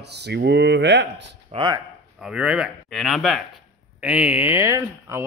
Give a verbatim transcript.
See what happens. All right, I'll be right back. And I'm back. And I want